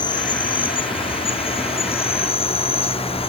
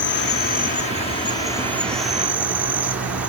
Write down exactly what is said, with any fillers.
(no speech)